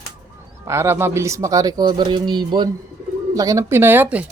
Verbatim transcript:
Para mabilis makarecover yung ibon. Laki ng pinayat eh.